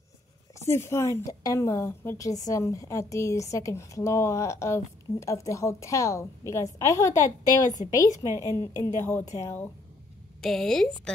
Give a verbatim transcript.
to find Emma, which is um at the second floor of of the hotel, because I heard that there was a basement in in the hotel. There is?